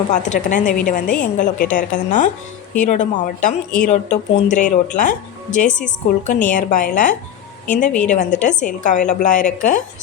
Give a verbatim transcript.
பார்த்துட்டு இருக்கிற இந்த வீடு வந்து எங்கே லொக்கேட்டாக இருக்குதுன்னா ஈரோடு மாவட்டம் ஈரோடு டு பூந்துரை ரோட்டில் ஜேசி ஸ்கூலுக்கு நியர்பையில் இந்த வீடு வந்துட்டு சேல்க்கு அவைலபிளாக இருக்குது.